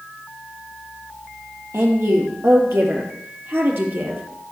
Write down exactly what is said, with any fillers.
And you, O giver, how did you give?